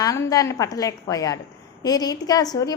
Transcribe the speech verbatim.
ఆనందాన్ని పట్టలేకపోయాడు. ఈ రీతిగా సూర్య